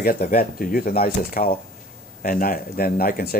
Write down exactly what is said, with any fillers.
Get the vet to euthanize this cow, and I, then I can say